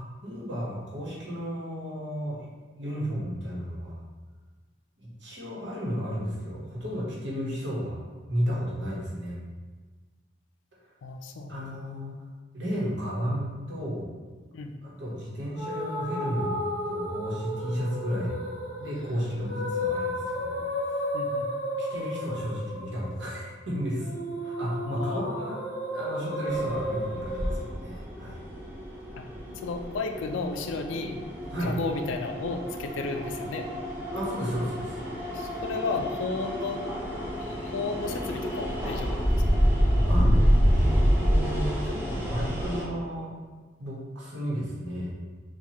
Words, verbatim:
ウーバーは公式のユニフォームみたいなのが一応あるにはあるんですけど、ほとんど着てる人は見たことないですね。あ、そうなんだ。あの、例のカバンと、うん。あと自転車用のヘルメット、帽子、T シャツぐらいで公式のグッズはあるんですけど、うんうん。着てる人は正直見たことないんです。あ、まあ、カバンあは、あの、背負ってる人はよく見かけますけどね。はい。あ、そのバイクの後ろにはい。カゴみたいなのをつけてるんですよね。あ、そうです、そうです、そうです。これは保温の、保温の設備とかは大丈夫なんですか？あ、えーっと、バイクのボックスにですね、